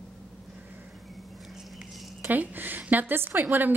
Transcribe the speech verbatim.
Okay, now at this point what I'm